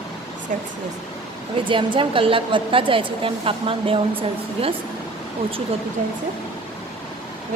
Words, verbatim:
Celsius. હવે જેમ જેમ કલાક વધતા જાય છે તેમ તાપમાન બે અંશ સેલ્સિયસ ઓછું થતું જાય છે.